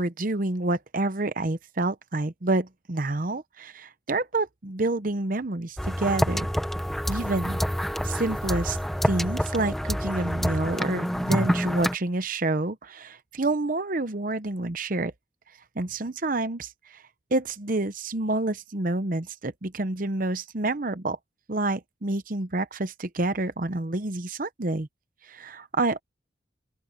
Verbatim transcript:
for doing whatever I felt like, but now they're about building memories together. Even simplest things like cooking a meal or binge watching a show feel more rewarding when shared. And sometimes it's the smallest moments that become the most memorable, like making breakfast together on a lazy Sunday. I